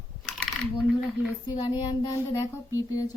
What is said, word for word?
বন্ধুরা লস্যি বানিয়ে আনতে আনতে দেখো পিঁপড়ে